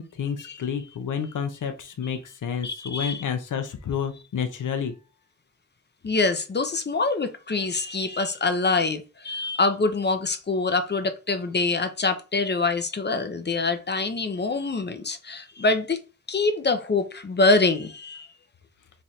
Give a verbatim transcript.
things click, when concepts make sense, when answers flow naturally. Yes, those small victories keep us alive. A good mock score, a productive day, a chapter revised well. They are tiny moments, but they keep the hope burning.